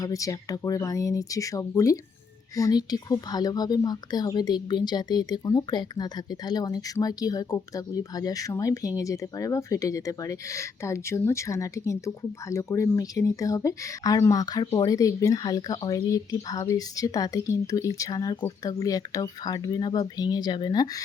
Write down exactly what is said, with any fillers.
ভাবে চ্যাপটা করে বানিয়ে নিচ্ছি সবগুলি। পনিরটি খুব ভালোভাবে মাখতে হবে, দেখবেন যাতে এতে কোনো ক্র্যাক না থাকে, তাহলে অনেক সময় কি হয় কোপ্তাগুলি ভাজার সময় ভেঙে যেতে পারে বা ফেটে যেতে পারে। তার জন্য ছানাটি কিন্তু খুব ভালো করে মেখে নিতে হবে। আর মাখার পরে দেখবেন হালকা অয়েলি একটি ভাব এসছে, তাতে কিন্তু এই ছানার কোপ্তাগুলি একটাও ফাটবে না বা ভেঙে যাবে না।